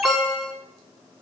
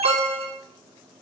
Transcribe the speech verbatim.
(no speech)